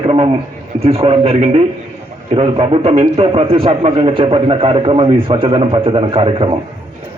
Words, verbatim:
కార్యక్రమం తీసుకోవడం జరిగింది. ఈరోజు ప్రభుత్వం ఎంతో ప్రతిష్టాత్మకంగా చేపట్టిన కార్యక్రమం ఈ స్వచ్ఛదనం పచ్చదనం కార్యక్రమం.